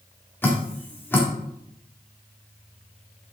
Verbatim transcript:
(no speech)